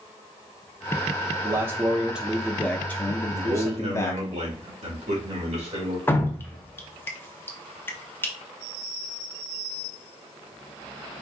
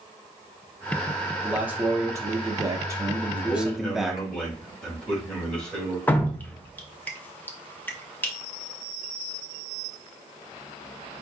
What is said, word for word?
The last warrior to leave the deck turned and threw something back at me. And put him in the sailboat.